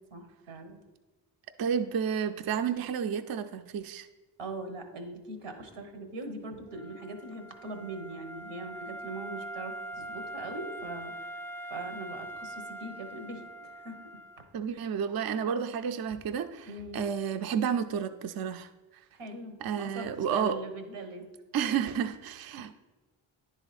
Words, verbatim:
صح فعلا. طيب آه، بتعمل حلويات ولا بتعرفيش؟ اه لا، الكيكة أشطر حاجة فيها، ودي برضو بت- من الحاجات اللي هي بتطلب مني، يعني هي من الحاجات اللي ماما مش بتعرف تظبطها قوي، ف... فأنا بقى تخصصي كيكة في البيت. طب جامد والله، انا برضو حاجه شبه كده. مم. أه بحب اعمل تورت بصراحه. حلو، ما أه وصلتش للليفل واه ده لسه.